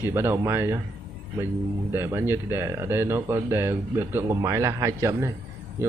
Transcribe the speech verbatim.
Chỉ bắt đầu may nhá. Mình để bao nhiêu thì để, ở đây nó có đề biểu tượng của máy là hai chấm này.